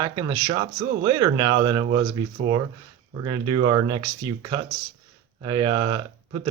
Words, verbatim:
Back in the shop. It's a little later now than it was before. We're going to do our next few cuts. I uh, put the